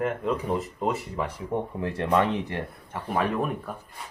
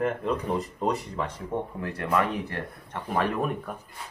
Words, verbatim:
네, 이렇게 놓으시, 놓으시지 마시고, 그러면 이제 망이 이제 자꾸 말려오니까